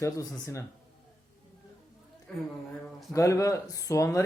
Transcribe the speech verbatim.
Dört olsun Sinan. Eyvallah eyvallah. Galiba soğanları